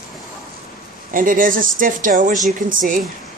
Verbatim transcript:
And it is a stiff dough, as you can see.